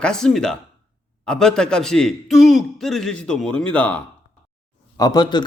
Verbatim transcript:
같습니다. 아파트 값이 뚝 떨어질지도 모릅니다. 아파트